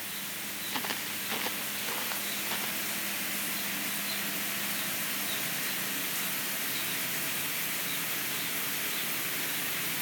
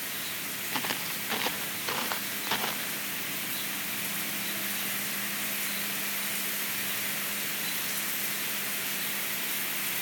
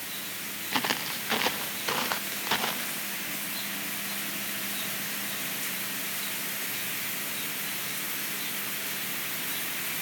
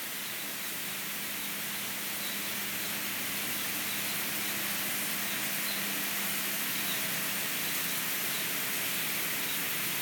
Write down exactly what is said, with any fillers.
(no speech)